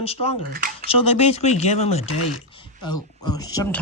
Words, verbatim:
stronger. So they basically give him a date. Oh, oh, sometime.